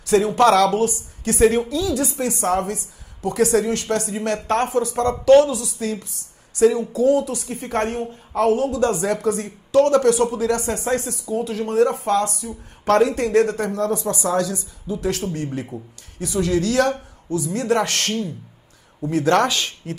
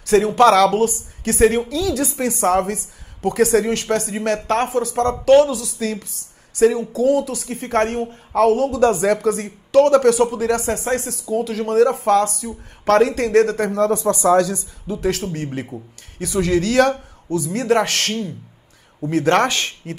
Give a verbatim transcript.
Seriam parábolas que seriam indispensáveis, porque seriam uma espécie de metáforas para todos os tempos. Seriam contos que ficariam ao longo das épocas e toda pessoa poderia acessar esses contos de maneira fácil para entender determinadas passagens do texto bíblico. E surgiria os Midrashim. O Midrash,